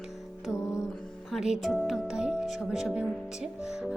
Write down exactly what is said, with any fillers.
তো আর এই চোরটাও তাই সবে সবে উঠছে।